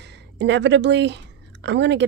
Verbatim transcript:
Inevitably, I'm going to get